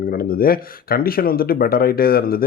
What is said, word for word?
நடந்தது. கண்டிஷன் வந்துட்டு பெட்டர் ஆகிட்டே தான் இருந்தது.